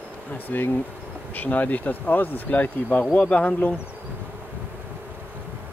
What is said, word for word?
Deswegen schneide ich das aus. Das ist gleich die Varroa-Behandlung.